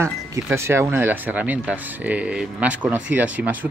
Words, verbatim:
Quizás sea una de las herramientas eh, más conocidas y más útiles